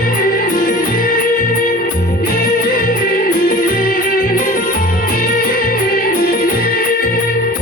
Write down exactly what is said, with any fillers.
(no speech)